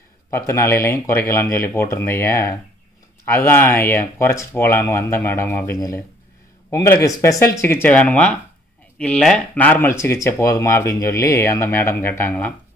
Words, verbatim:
பத்து நாளையிலையும் குறைக்கலாம்னு சொல்லி போட்டிருந்தீங்க, அதுதான் ஏன் குறைச்சிட்டு போகலான்னு வந்தேன் மேடம் அப்படின்னு சொல்லி. உங்களுக்கு ஸ்பெஷல் சிகிச்சை வேணுமா இல்லை நார்மல் சிகிச்சை போதுமா அப்படின்னு சொல்லி அந்த மேடம் கேட்டாங்களாம்.